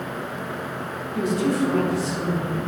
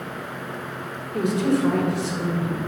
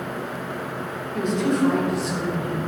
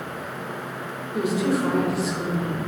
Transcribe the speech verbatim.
He was too frightened to scream.